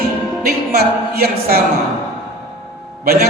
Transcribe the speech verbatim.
nikmat yang sama. Banyak